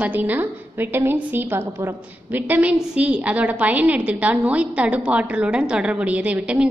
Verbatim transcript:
பார்த்தீங்கன்னா vitamin C பார்க்க போகிறோம். விட்டமின் சி அதோட பயன் எடுத்துக்கிட்டால் நோய் தடுப்பாற்றலுடன் தொடர்புடையது. விட்டமின்